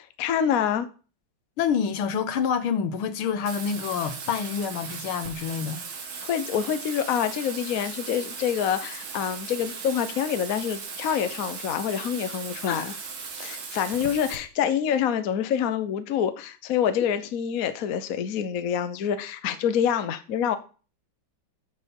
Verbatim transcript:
看呐、那你小时候看动画片，你不会记住它的那个伴乐吗？B G M 之类的？会我会记住啊，这个 B G M 是这这个嗯这个动画片里的，但是唱也唱不出来，或者哼也哼不出来。反正就是在音乐上面总是非常的无助，所以我这个人听音乐特别随性，这个样子就是，哎，就这样吧，就让我